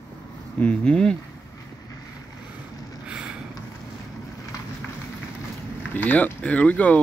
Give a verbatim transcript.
Mhm. Yep, here we go.